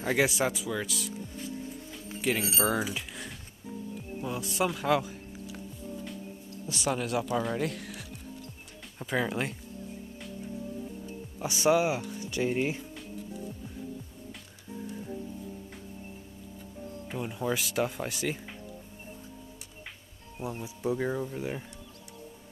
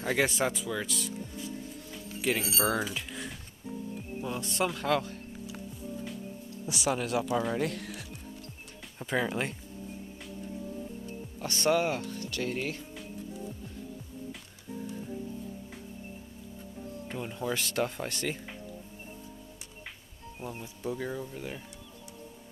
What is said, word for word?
I guess that's where it's getting burned. Well, somehow the sun is up already. Apparently. Asa, J D. Doing horse stuff, I see. Along with Booger over there.